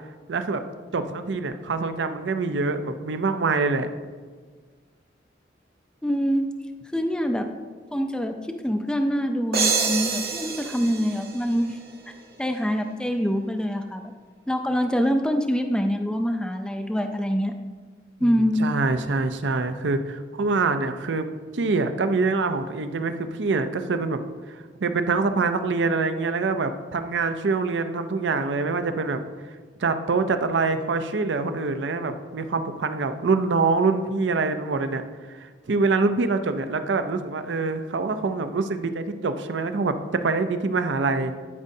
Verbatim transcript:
แล้วคือแบบจบสักทีเนี่ยความทรงจำมันก็มีเยอะแบบมีมากมายเลยแหละอืมคือเนี่ยแบบคงจะแบบคิดถึงเพื่อนหน้าดูเลยตอนนี้แบบไม่รู้จะทำยังไงแบบมันใจหายกับใจวิวไปเลยอะค่ะแบบเรากำลังจะเริ่มต้นชีวิตใหม่ในรั้วมหาลัยด้วยอะไรเงี้ยอืมอืมใช่ใช่ใช่คือเพราะว่าเนี่ยคือพี่อ่ะก็มีเรื่องราวของตัวเองใช่ไหมคือพี่อ่ะก็เคยเป็นแบบเคยเป็นทั้งสภานักเรียนอะไรเงี้ยแล้วก็แบบทำงานช่วยโรงเรียนทำทุกอย่างเลยไม่ว่าจะเป็นแบบจัดโต๊ะจัดอะไรคอยช่วยเหลือคนอื่นเลยแบบมีความผูกพันกับรุ่นน้องรุ่นพี่อะไรหมดเลยเนี่ยคือเวลารุ่นพี่เราจบเนี่ยแล้วก็แบบรู้สึกว่าเออเขาก็คงแบบรู้สึกดีใจที่จบใช่ไหมแล้วก็แบบจะไปได้ดีที่มหาลัย